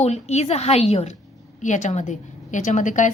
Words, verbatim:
is higher याच्यामध्ये याच्यामध्ये काय